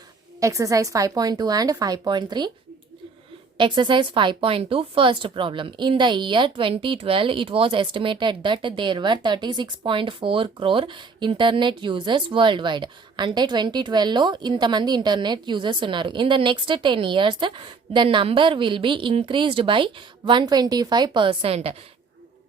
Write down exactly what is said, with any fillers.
Exercise five point two and five point three. Exercise five point two, first problem. In the year twenty twelve, it was estimated that there were thirty-six point four crore internet users worldwide. Ante twenty twelve lo intamandi internet users unnaru. In the next ten years, the number will be increased by one hundred twenty-five percent.